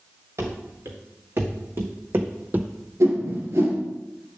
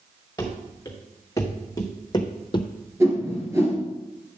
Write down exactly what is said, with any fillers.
(no speech)